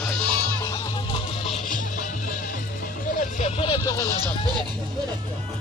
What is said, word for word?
Espérate, espérate, Gonzalo, espérate, espérate.